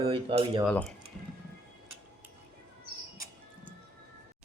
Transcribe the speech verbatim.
ơi, તો આવી જાવ હાલો.